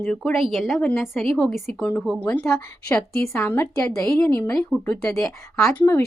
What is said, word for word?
ಕೂಡ ಎಲ್ಲವನ್ನ ಸರಿ ಹೋಗಿಸಿಕೊಂಡು ಹೋಗುವಂತಹ ಶಕ್ತಿ, ಸಾಮರ್ಥ್ಯ, ಧೈರ್ಯ ನಿಮ್ಮಲ್ಲಿ ಹುಟ್ಟುತ್ತದೆ. ಆತ್ಮವಿಶ್ವಾಸ